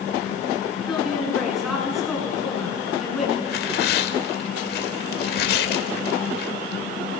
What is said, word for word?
Sylvia and Grace often spoke of Homer and women.